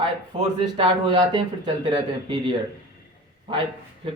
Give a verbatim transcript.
Five four से start हो जाते हैं, फिर चलते रहते हैं पीरियड। फाइव